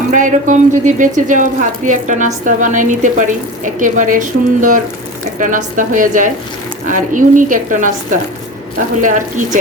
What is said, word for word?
আমরা এরকম যদি বেঁচে যাওয়া ভাত দিয়ে একটা নাস্তা বানাই নিতে পারি, একেবারে সুন্দর একটা নাস্তা হয়ে যায় আর ইউনিক একটা নাস্তা, তাহলে আর কি চাই।